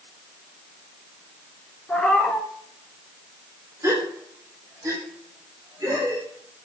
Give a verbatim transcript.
(no speech)